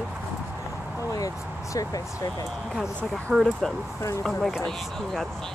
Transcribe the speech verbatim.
Oh my god, surface, surface. Oh my god, it's like a herd of them. Oh my gosh, oh my god.